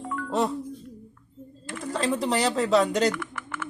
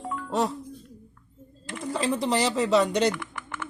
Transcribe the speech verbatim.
Oh, ba't ang laki mo tumaya? five hundred.